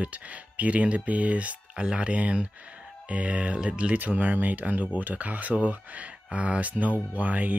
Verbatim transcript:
Beauty and the Beast, Aladdin, uh, Little Mermaid, Underwater Castle, uh, Snow White,